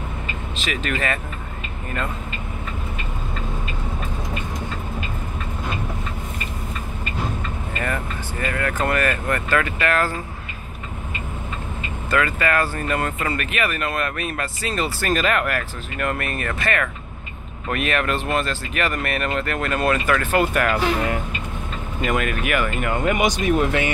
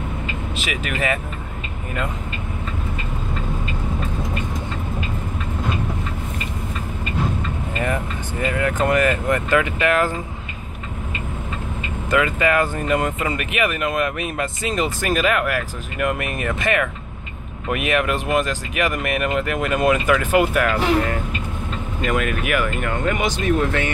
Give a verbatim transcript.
shit do happen, you know. Yeah, see that right there coming at what, thirty thousand? thirty thousand, you know, when we put them together, you know what I mean by single, singled out axles, you know what I mean, a pair. But you have those ones that's together, man, they're way no more than thirty-four thousand, man. You know, when they're together, you know, and most of you with vans.